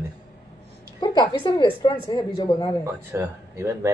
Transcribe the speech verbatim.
पर काफी सारे रेस्टोरेंट्स हैं अभी जो बना रहे हैं। अच्छा, इवन